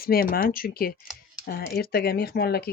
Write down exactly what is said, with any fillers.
ismayman, chunki ertaga mehmonlar